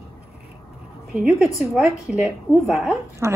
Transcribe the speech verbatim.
Puis, you, que tu vois qu'il est ouvert.